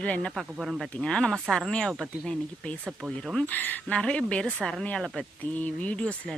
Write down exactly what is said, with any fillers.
இதில் என்ன பார்க்க போகிறோம்னு பார்த்தீங்கன்னா, நம்ம சரண்யாவை பற்றி தான் இன்றைக்கி பேச போயிடும். நிறைய பேர் சரண்யாவை பற்றி வீடியோஸில்